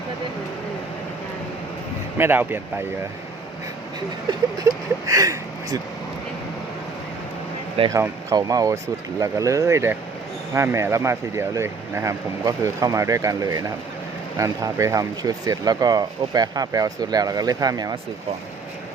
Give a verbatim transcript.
แม่ดาวเปลี่ยนไปเลยได้เขาเขามาโอสุดแล้วก็เลยเด็กผ้าแม่แล้วมาทีเดียวเลยนะครับผมก็คือเข้ามาด้วยกันเลยนะครับนั่นพาไปทำชุดเสร็จแล้วก็โอ้แปลผ้าแปลสุดแล้วแล้วก็เลยผ้าแม่มาซื้อของ